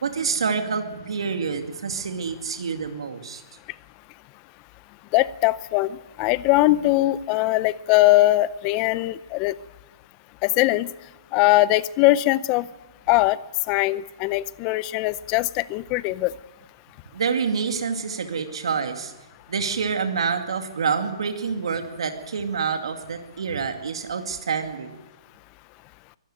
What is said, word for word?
What historical period fascinates you the most? That tough one. I drawn to uh, like uh, Ryan excellence. Uh, the explorations of art, science, and exploration is just incredible. The Renaissance is a great choice. The sheer amount of groundbreaking work that came out of that era is outstanding.